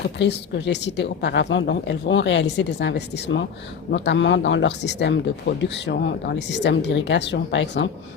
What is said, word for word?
entreprises que j'ai citées auparavant, donc elles vont réaliser des investissements, notamment dans leur système de production, dans les systèmes d'irrigation par exemple,